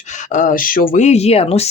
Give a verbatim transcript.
що ви є носієм